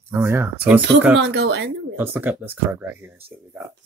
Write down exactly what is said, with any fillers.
Oh yeah. So let's look, up, Go and the real let's look up this card right here and see what we got.